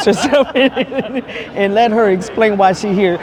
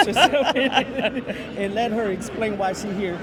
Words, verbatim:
herself and let her explain why she's here.